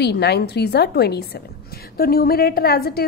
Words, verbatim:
nine threes are twenty-seven. तो numerator as it is